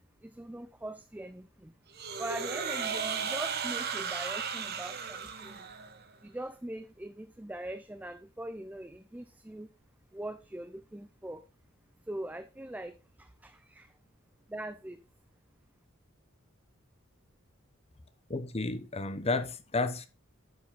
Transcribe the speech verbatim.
it wouldn't cost you anything. But at the end of the day, you just make a direction about something. You just make a little direction, and before you know it, it gives you what you're looking for. So I feel like that's it. Okay, um, that's that's